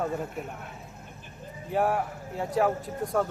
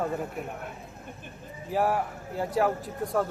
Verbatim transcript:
साजरा केला. या याचे औचित्य साधून